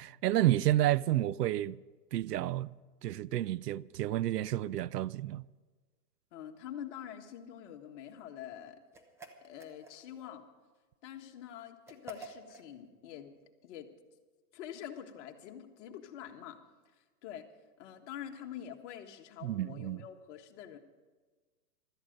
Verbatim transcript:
哎，那你现在父母会比较，就是对你结结婚这件事会比较着急吗？嗯，他们当然心中有一个美好的呃期望，但是呢，这个事情也也催生不出来，急不急不出来嘛。对，呃，当然他们也会时常问我有没嗯嗯有合适的人